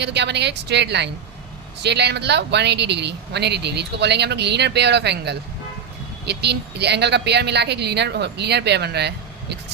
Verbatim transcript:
तो क्या बनेगा, एक स्ट्रेट लाइन। स्ट्रेट लाइन मतलब one eighty degree, one eighty degree इसको बोलेंगे हम लोग लीनियर पेयर ऑफ एंगल। ये तीन एंगल का पेयर मिला के एक लीनियर लीनियर पेयर बन रहा है।